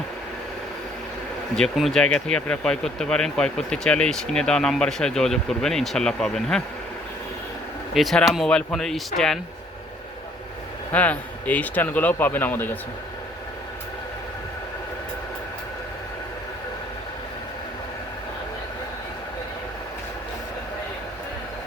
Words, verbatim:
যে কোনো জায়গা থেকে আপনারা ক্রয় করতে পারেন। ক্রয় করতে চাইলে স্ক্রিনে দেওয়া নাম্বারের সাথে যোগাযোগ করবেন, ইনশাল্লাহ পাবেন। হ্যাঁ, এছাড়া মোবাইল ফোনের স্ট্যান্ড, হ্যাঁ এই স্ট্যান্ডগুলোও পাবেন আমাদের কাছে।